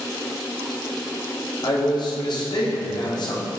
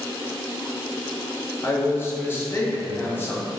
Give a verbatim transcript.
I was mistaken about something.